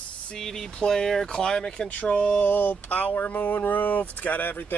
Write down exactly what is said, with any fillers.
C D player, climate control, power moonroof. It's got everything.